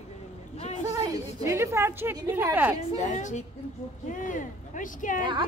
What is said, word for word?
Nilüfer çek, Nilüfer. Ben çektim, çok çektim. Hoş geldin.